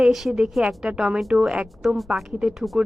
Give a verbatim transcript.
এসে দেখে একটা টমেটো একদম পাখিতে ঠুকুর